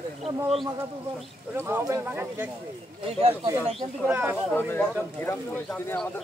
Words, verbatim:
mobile মাখাতে পারে, mobile মাখাতে দেখছি এই গ্যাস কত লাগছে আমাদের